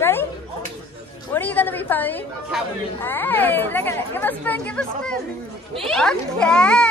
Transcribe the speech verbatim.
Ready? What are you gonna be, Chloe? Catwoman. Hey, look at it. Give a spin, give a spin. Me? Okay.